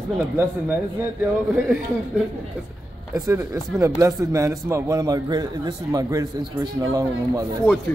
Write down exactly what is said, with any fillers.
It's been a blessing, man, isn't it, yo? it's, it's, it's been a blessing, man. This is my, one of my great. This is my greatest inspiration, along with my mother. fourteen